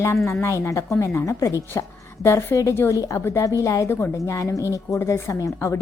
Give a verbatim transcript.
എല്ലാം നന്നായി നടക്കുമെന്നാണ് പ്രതീക്ഷ. ദർഫയുടെ ജോലി അബുദാബിയിലായതുകൊണ്ട് ഞാനും ഇനി കൂടുതൽ സമയം അവിടെ